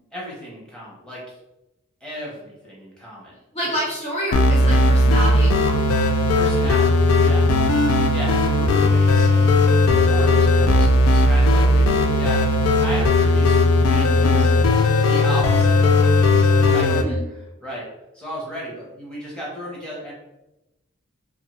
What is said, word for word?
Everything in comedy. Like, everything in comedy. Like life story or just like personality? Personality, yeah. Yeah. Kind of like, yeah. I have the opposite. Right. Right. So I was ready, but we just got thrown together and